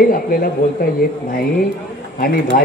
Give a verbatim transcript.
आपल्याला बोलता येत नाही आणि